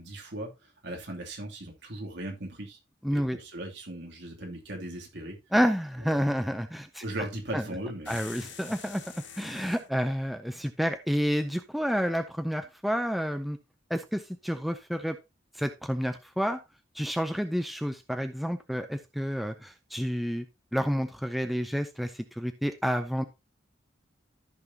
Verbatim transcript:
dix fois, à la fin de la séance, ils ont toujours rien compris N et pour oui. ceux-là, ils sont je les appelle mes cas désespérés. Je leur dis pas devant eux, mais Ah oui. Heu, super et du coup, heu, la première fois, hem, est-ce que si tu referais cette première fois, tu changerais des choses? Par exemple, heu, est-ce que, heu, tu leur montrerais les gestes, la sécurité avant